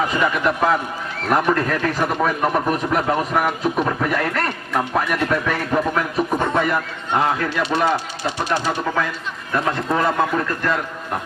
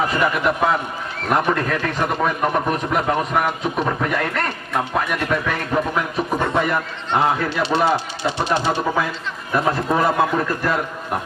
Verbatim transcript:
sudah ke depan, namun di heading satu pemain nomor punggung sebelah bangun serangan cukup berbahaya ini, nampaknya dipepengi dua pemain cukup berbahaya. Akhirnya bola terpecah satu pemain dan masih bola mampu dikejar. Nah,